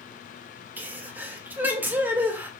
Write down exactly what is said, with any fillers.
Can I turn it?